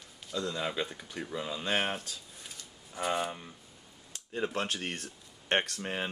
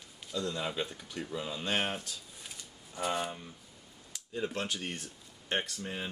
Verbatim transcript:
other than that, I've got the complete run on that. Um, they had a bunch of these X-Men